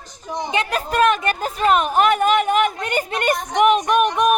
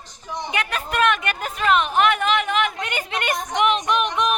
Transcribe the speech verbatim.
Get the straw, get the straw. All, all, all. Bilis, bilis. Go, go, go.